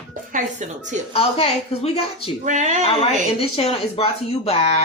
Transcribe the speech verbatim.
personal tip, okay? Because we got you. Right. All right. And this channel is brought to you by